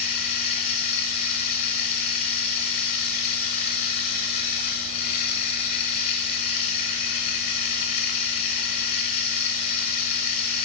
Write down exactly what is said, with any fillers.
(no speech)